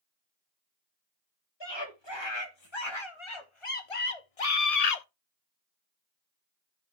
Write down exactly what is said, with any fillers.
(no speech)